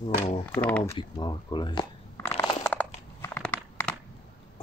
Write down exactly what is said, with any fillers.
No, krampik má kolej.